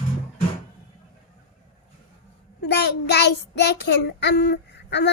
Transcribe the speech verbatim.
guys দেখেন